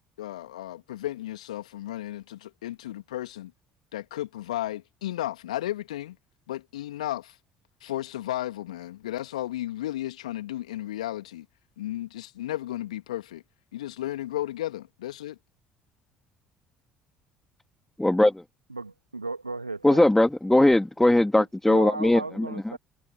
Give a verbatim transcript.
uh, uh, preventing yourself from running into into the person that could provide enough, not everything, but enough for survival, man. Because that's all we really is trying to do in reality. N- It's never going to be perfect. You just learn and grow together. That's it. Well, brother, But go go ahead, what's Tony. up, brother? Go ahead, go ahead, doctor Joel. No, I'm I, in. I was I'm in gonna the say, house.